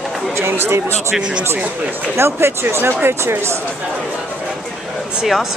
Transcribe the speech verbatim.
James Davis Junior's here. No pictures, no pictures. Is he awesome?